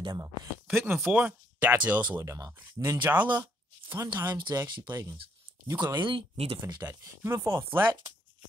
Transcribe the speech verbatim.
demo. Pikmin four, that's also a demo. Ninjala, fun times to actually play against. Ukulele, need to finish that. Human Fall Flat,